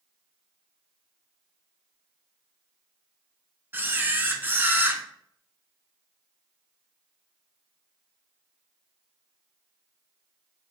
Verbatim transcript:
(no speech)